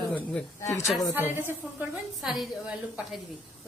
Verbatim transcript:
চিকিৎসা করে স্যারের কাছে ফোন করবেন, স্যারের লোক পাঠিয়ে দিবে।